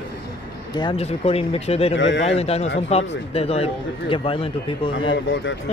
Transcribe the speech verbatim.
Yeah, I'm just recording to make sure they don't yeah, get yeah, violent. I know absolutely. Some cops, they like get violent with people. I'm yeah. all about that too.